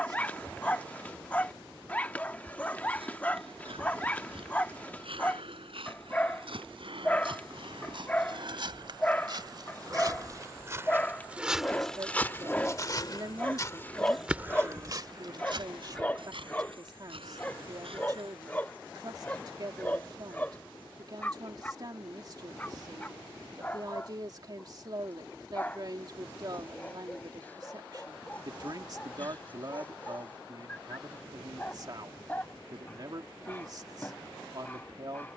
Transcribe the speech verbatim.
Lamenting unexpectedly, he was afraid to get back into his house. The other children, clustered together in fright, began to understand the mystery of the scene. The ideas came slowly, their brains were dull and languid of perception. It drinks the dark blood of the inhabitant of the south, but it never feasts on the pale